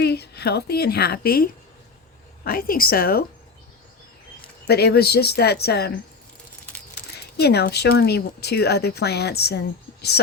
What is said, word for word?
healthy and happy. I think so. But it was just that, um, you know, showing me two other plants and